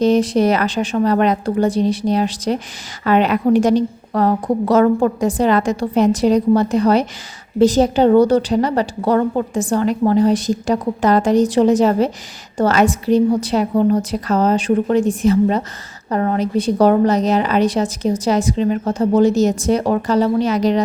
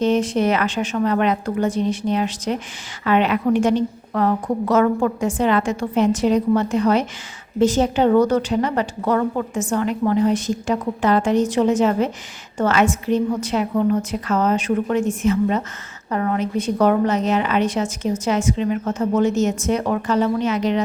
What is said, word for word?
সে আসার সময় আবার এতগুলো জিনিস নিয়ে আসছে। আর এখন ইদানিং খুব গরম পড়তেছে, রাতে তো ফ্যান ছেড়ে ঘুমাতে হয়, বেশি একটা রোদ ওঠে না, বাট গরম পড়তেছে অনেক, মনে হয় শীতটা খুব তাড়াতাড়ি চলে যাবে। তো আইসক্রিম হচ্ছে এখন হচ্ছে খাওয়া শুরু করে দিছি আমরা, কারণ অনেক বেশি গরম লাগে। আর আরিশ আজকে হচ্ছে আইসক্রিমের কথা বলে দিয়েছে, ওর খালামণি আগের